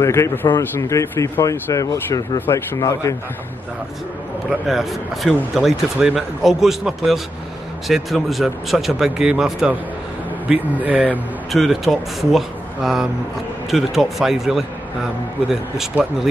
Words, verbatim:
A great performance and great three points. Uh, what's your reflection on that game? I, I, I feel delighted for them. It all goes to my players. I said to them it was a, such a big game after beating um, two of the top four, um, two of the top five really, um, with the, the split in the league.